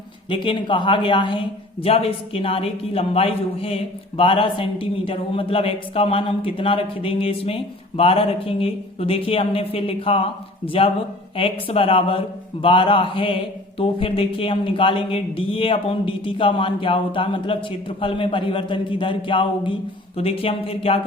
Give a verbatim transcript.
लेकिन कहा गया है जब इस किनारे की लंबाई जो है बारह सेंटीमीटर हो, मतलब x का मान हम कितना रख देंगे, इसमें बारह रखेंगे। तो देखिए हमने फिर लिखा जब x बराबर बारह है तो फिर देखिए हम निकालेंगे डीए अपॉन डी टी का मान क्या होता है, मतलब क्षेत्रफल में परिवर्तन की दर क्या होगी। तो देखिए हम फिर क्या